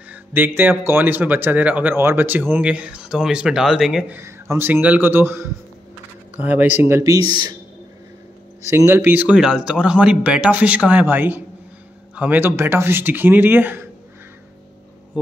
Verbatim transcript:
देखते हैं अब कौन इसमें बच्चा दे रहा है। अगर और बच्चे होंगे तो हम इसमें डाल देंगे। हम सिंगल को तो कहाँ है भाई, सिंगल पीस, सिंगल पीस को ही डालते हैं। और हमारी बेटा फिश कहाँ है भाई, हमें तो बेटा फिश दिख ही नहीं रही है।